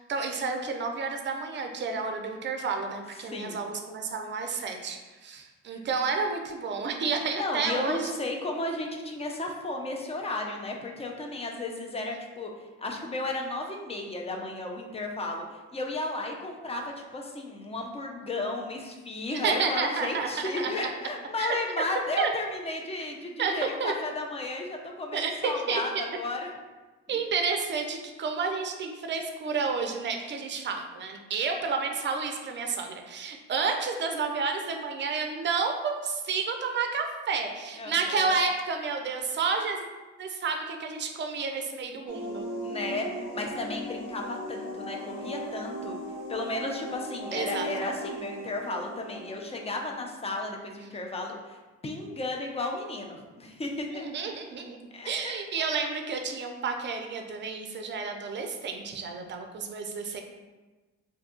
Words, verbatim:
Então, isso era o quê? nove horas da manhã, que era a hora do intervalo, né? Porque Sim. minhas aulas começavam às sete. Então, era muito bom. E aí, não, até eu não sei como a gente tinha essa fome, esse horário, né? Porque eu também, às vezes, era, tipo... Acho que o meu era nove e meia da manhã, o intervalo. E eu ia lá e comprava, tipo assim, um hamburgão, uma esfirra. E eu falava, gente, malemada, eu terminei de, de digerir o café da manhã e já tô comendo salgado agora. Interessante que como a gente tem frescura hoje, né? Porque a gente fala, né? Eu, pelo menos, falo isso pra minha sogra. Antes das nove horas da manhã, eu não consigo tomar café. Eu Naquela sei. época, meu Deus, só Jesus sabe o que, que a gente comia nesse meio do mundo. Né? Mas também brincava tanto, né? Corria tanto. Pelo menos, tipo assim, era, era assim, meu intervalo também. Eu chegava na sala, depois do intervalo, pingando igual menino. E eu lembro que eu tinha um paquerinha também, isso eu já era adolescente, já, eu tava com os meus dezesseis